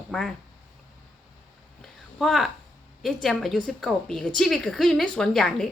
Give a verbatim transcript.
มาเพราะไอ้แจมอายุสิบเก้าปีก็ชีวิตก็คืออยู่ในสวนยางนี่